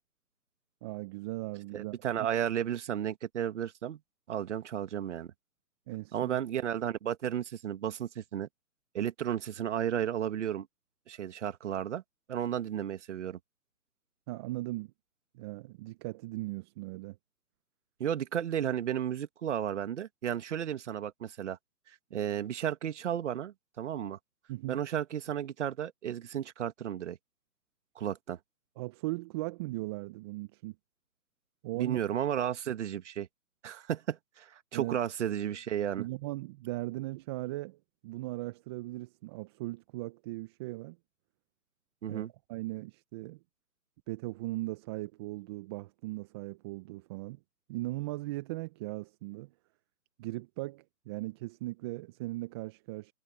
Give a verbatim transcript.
Aa, güzel abi, İşte güzel. bir tane ayarlayabilirsem, denk getirebilirsem alacağım, çalacağım yani. Ama ben Enstrüman. genelde hani baterinin sesini, basın sesini, elektronun sesini ayrı ayrı alabiliyorum şeyde, şarkılarda. Ben ondan dinlemeyi seviyorum. Ha, anladım. Ya, dikkatli dinliyorsun öyle. Yo, dikkatli değil, hani benim müzik kulağı var bende. Yani şöyle diyeyim sana, bak mesela eee, bir şarkıyı çal bana, tamam mı? Hı Ben hı. o şarkıyı sana gitarda ezgisini çıkartırım direkt kulaktan. Absolut kulak mı diyorlardı bunun için? O anlam. Bilmiyorum ama rahatsız edici bir şey. Çok Evet. rahatsız edici bir şey O yani. zaman derdine çare, bunu araştırabilirsin. Absolut kulak diye bir şey var. Hı Ee, hı. aynı işte Beethoven'ın da sahip olduğu, Bach'ın da sahip olduğu falan. İnanılmaz bir yetenek ya aslında. Girip bak, yani kesinlikle seninle karşı karşıya.